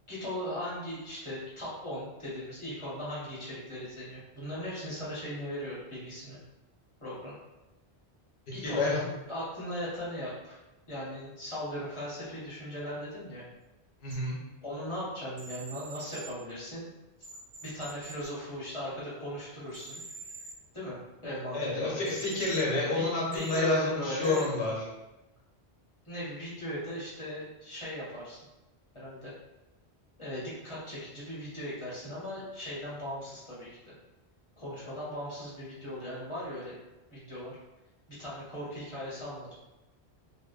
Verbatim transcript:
Git o hangi işte top on dediğimiz ilk onda hangi içerikler izleniyor. Bunların hepsini sana şeyini veriyor, bilgisini program. Git Peki ben... oradan aklına yatanı yap. Yani sallıyorum felsefi düşünceler dedin ya. Hı hı. Onu ne yapacaksın yani nasıl yapabilirsin? Bir tane filozofu işte arkada konuşturursun. Değil mi? Evet, evet o fikirleri, onun hakkında yazılmış yorumlar. Ne videoya da işte şey yaparsın herhalde. E, dikkat çekici bir video eklersin ama şeyden bağımsız tabii ki de. Konuşmadan bağımsız bir video oluyor. Yani var ya öyle videolar. Bir tane korku hikayesi anlatıyor.